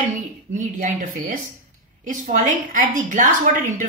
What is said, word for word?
media interface is falling at the glass water interface.